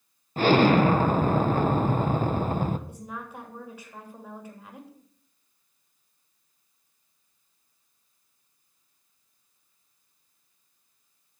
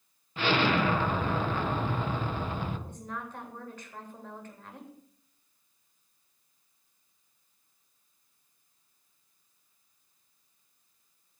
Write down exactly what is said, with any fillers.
Is not that word a trifle melodramatic?